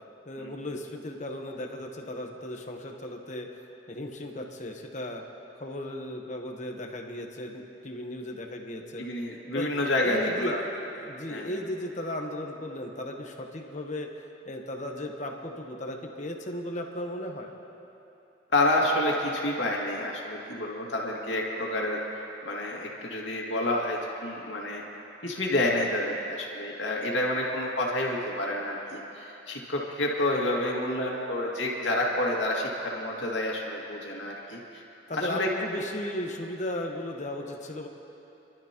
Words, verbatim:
এ মূল্যস্ফীতির কারণে দেখা যাচ্ছে তারা তাদের সংসার চালাতে হিমশিম খাচ্ছে। সেটা খবরের কাগজে দেখা গিয়েছে, টিভি নিউজে দেখা গিয়েছে। টিভি তো বিভিন্ন জায়গায় এই যে এগুলা জি, হ্যাঁ। এই যে, যে তারা আন্দোলন করলেন, তারা কি সঠিকভাবে এ তারা যে প্রাপ্যটুকু তারা কি পেয়েছেন বলে আপনার মনে হয়? তারা আসলে কিছুই পায়নি। আসলে কি বলবো? তাদেরকে এক প্রকারের মানে একটু যদি বলা হয় যে উম মানে কিছুই দেয় নাই তাদেরকে আসলে। এটা এটা মানে কোন কথাই হইতে পারে না আরকি। শিক্ষককে তো এভাবে মূল্যায়ন করে যে যারা করে তারা শিক্ষার মর্যাদাই আসলে বোঝে না আরকি। তাদের আসলে আরেকটু বেশি সুবিধাগুলো দেওয়া উচিত ছিল